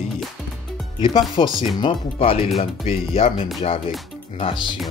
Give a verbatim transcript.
pays. Il n'est pas forcément pour parler langue pays, même avec nation